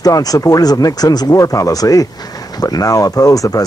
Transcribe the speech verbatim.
Staunch supporters of Nixon's war policy, but now oppose the president.